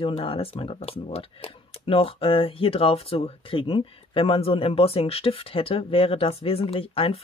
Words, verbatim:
mein Gott, was ein Wort, noch äh, hier drauf zu kriegen. Wenn man so einen Embossing-Stift hätte, wäre das wesentlich einfacher.